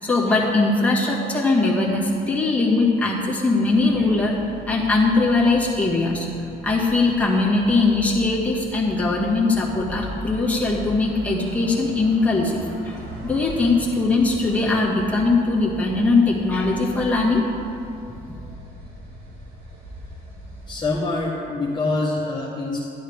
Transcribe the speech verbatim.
So, but infrastructure and awareness still limit access in many rural and unprivileged areas. I feel community initiatives and government support are crucial to make education inclusive. Do you think students today are becoming too dependent on technology for learning? Some are because uh, in